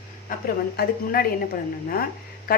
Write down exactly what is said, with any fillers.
அப்புறம் வந்து அதுக்கு முன்னாடி என்ன பண்ணணும்னா